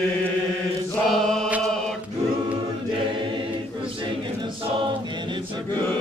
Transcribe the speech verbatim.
It's a good day for singing a song, and it's a good